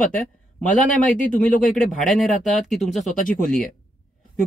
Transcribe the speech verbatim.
पता है, मला नाही माहिती तुम्ही लोक इकडे भाड्याने राहतात की तुमचं स्वतःची खोली आहे.